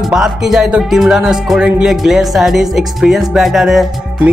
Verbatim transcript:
बात की जाए तो टिमरन स्कोरिंग के लिए ग्लेस हैरिस एक्सपीरियंस बैटर है।